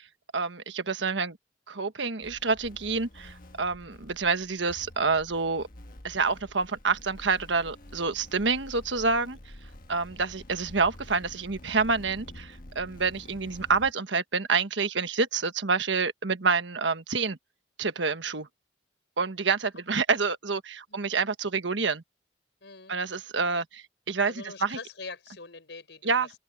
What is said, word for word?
Ähm, ich glaube, das sind dann Coping-Strategien, ähm, beziehungsweise dieses, äh, so ist ja auch 'ne Form von Achtsamkeit oder l so Stimming sozusagen, ähm, dass ich es ist mir aufgefallen, dass ich irgendwie permanent, ähm, wenn ich irgendwie in diesem Arbeitsumfeld bin, eigentlich, wenn ich sitze, zum Beispiel mit meinen, ähm, Zehen tippe im Schuh und die ganze Zeit mit mei also so, um mich einfach zu regulieren. Mhm. Und das ist, äh ich weiß nicht, Also, das 'ne mache ich Stressreaktion, in der die du ja. hast.